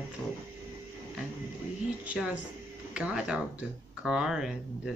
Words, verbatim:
And we just got out the car and